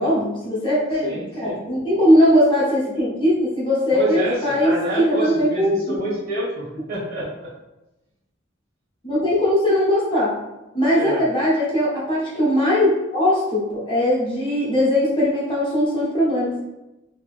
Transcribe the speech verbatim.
Ó, se você cara, não tem como não gostar de ser cientista se Pois você é, você tá, faz né, ciência pô, você também fez isso há com muito tempo. Não tem como você não gostar. Mas a É. verdade é que a a parte que eu mais gosto é de desenho experimental e solução de problemas.